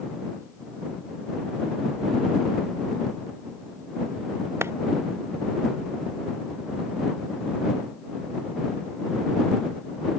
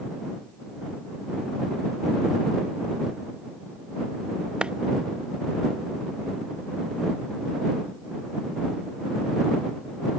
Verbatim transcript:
(no speech)